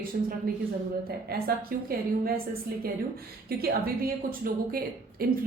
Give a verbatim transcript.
Patience रखने की ज़रूरत है। ऐसा क्यों कह रही हूँ मैं, ऐसा इसलिए कह रही हूँ क्योंकि अभी भी ये कुछ लोगों के